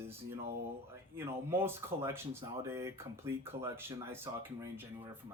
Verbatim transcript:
You know, you know, most collections nowadays, complete collection, I saw can range anywhere from